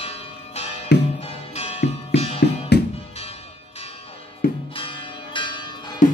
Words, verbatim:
(no speech)